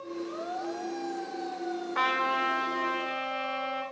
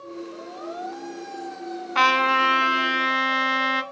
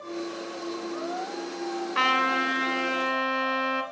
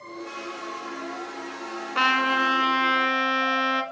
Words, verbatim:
(no speech)